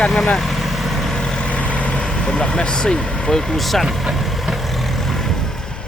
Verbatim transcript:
Karena pembalap Messi Ferguson